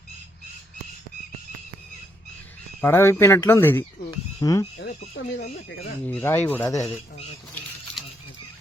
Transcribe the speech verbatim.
పడవ విప్పినట్లుంది ఇది. ఈ రాయి కూడా అదే అదే